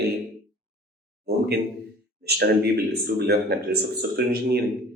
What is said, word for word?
ممكن نشتغل بيه بالاسلوب اللي احنا بندرسه في السوفت وير انجينيرنج.